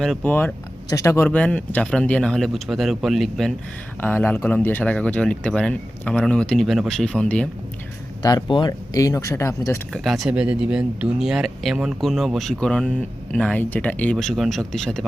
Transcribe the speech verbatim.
এর উপর চেষ্টা করবেন জাফরান দিয়ে, না হলে ভোজপাতার উপর লিখবেন, লাল কলম দিয়ে সাদা কাগজেও লিখতে পারেন, আমার অনুমতি নেবেন অবশ্যই ফোন দিয়ে। তারপর এই নকশাটা আপনি জাস্ট গাছে বেঁধে দিবেন। দুনিয়ার এমন কোনো বশীকরণ নাই যেটা এই বশীকরণ শক্তির সাথে